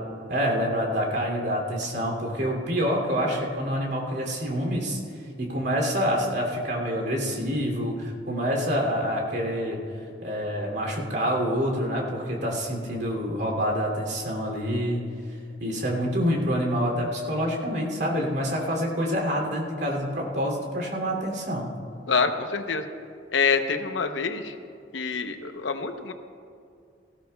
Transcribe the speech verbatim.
É, lembra da carne e da atenção, porque o pior que eu acho é quando o animal cria ciúmes e começa a, a ficar meio agressivo, começa a querer é, machucar o outro, né? Porque está se sentindo roubada a atenção ali. Isso é muito ruim para o animal, até psicologicamente, sabe? Ele começa a fazer coisa errada dentro de casa de propósito para chamar a atenção. Claro, com certeza. É, teve uma vez que, há muito, muito